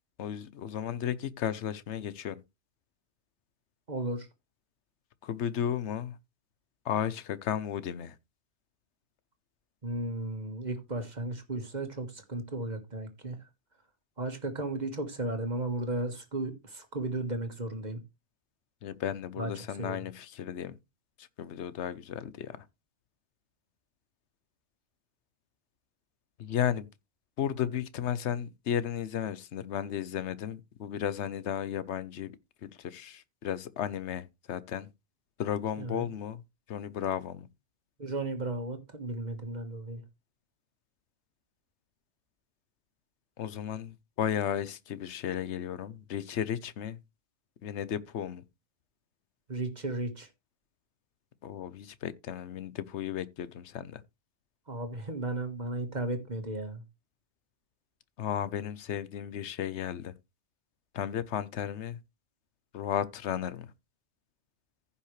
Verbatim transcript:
O, yüz- o zaman direkt ilk karşılaşmaya geçiyorum. Olur. Scooby-Doo mu? Ağaç kakan Woody mi? Hmm, ilk başlangıç buysa çok sıkıntı olacak demek ki. Ağaç Kakan videoyu çok severdim ama burada Scoo- Scooby-Doo demek zorundayım. Ya ben de Daha burada çok seninle aynı seviyorum. fikirdeyim. Scooby-Doo daha güzeldi ya. Yani burada büyük ihtimal sen diğerini izlememişsindir. Ben de izlemedim. Bu biraz hani daha yabancı bir kültür. Biraz anime zaten. Dragon Ball Evet. mu? Johnny Bravo mu? Johnny Bravo tabii bilmediğimden dolayı. O zaman bayağı eski bir şeyle geliyorum. Richie Rich mi? Winnie the Pooh mu? Richie Rich. Oo, hiç beklemem. Winnie the Pooh'yu bekliyordum senden. Abi bana bana hitap etmedi ya. Aa, benim sevdiğim bir şey geldi. Pembe Panter mi? Road Runner mı?